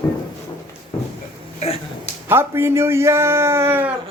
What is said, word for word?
Happy New Year!